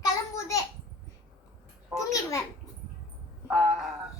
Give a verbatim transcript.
கிளம்புதே தூங்கிடுவேன்.